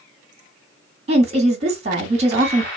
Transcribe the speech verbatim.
Hence it is this side which has often